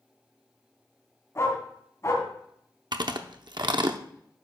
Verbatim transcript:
(no speech)